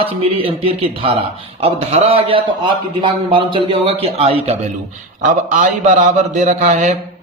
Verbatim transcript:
पांच milli ampere की धारा। अब धारा आ गया तो आपके दिमाग में मालूम चल गया होगा कि आई का वैल्यू। अब आई बराबर दे रखा है